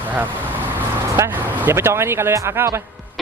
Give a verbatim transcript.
นะครับไปอย่าไปจองไอ้นี่กันเลยเอาเข้าไป